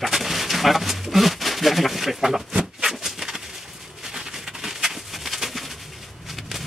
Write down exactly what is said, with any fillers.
来了，嗯，来看一下，对，完了。